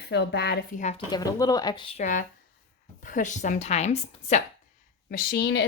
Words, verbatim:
feel bad if you have to give it a little extra push sometimes. So machine is